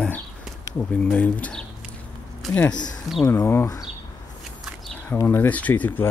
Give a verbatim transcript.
all been moved. Yes, all in all, I wanted this tree to grow.